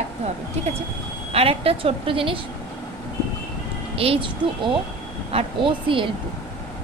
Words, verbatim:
রাখতে হবে, ঠিক আছে। আর একটা ছোট্ট জিনিস, এইচ টু ও আর ও সি এল টু